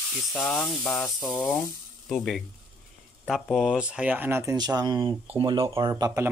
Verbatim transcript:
isang basong tubig. Tapos hayaan natin siyang kumulo or papalaman